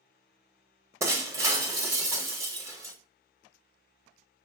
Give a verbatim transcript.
(no speech)